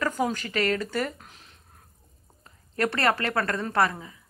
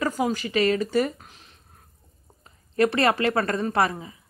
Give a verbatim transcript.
Letter form ஷீட்டை எடுத்து எப்படி அப்ளை பண்ணுறதுன்னு பாருங்கள்.